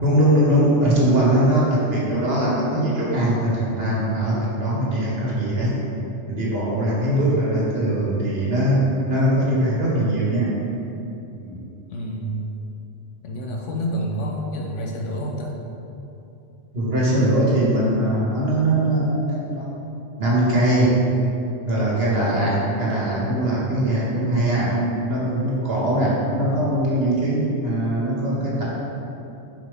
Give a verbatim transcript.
Đúng, đúng, đúng, đúng, ở xung quanh nó nó đặc biệt chỗ đó là nó có nhiều chỗ ăn nên thành ra mình ở gần đó mình đi ăn rất là nhiều đấy. Mình đi bộ là cái bước ra đến trường thì nó nó có chỗ ăn rất là nhiều nha. Ừm. Ừm. Hình như là khu nó gần có cái đường ray xe lửa hông ta? Đường ray xe lửa thì mình, ờ, nó nó nó nó cách đó năm cây, rồi là ga Đà Lạt, ga Đà Lạt cũng là cái ga cũng hay á, nó cũng cổ nè, nó có những chuyến, ờ, nó có cái tắc